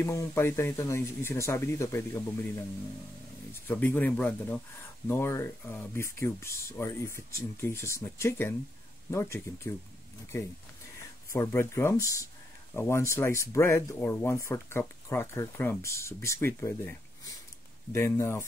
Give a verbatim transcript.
mong palitan ito na yung sinasabi dito, pwede kang bumili ng uh, sabihin ko na yung brand, ano, nor uh, beef cubes, or if it's in cases na chicken, nor chicken cube. Okay. For breadcrumbs, uh, one sliced bread or one fourth cup cracker crumbs. So, biscuit pwede. Then uh,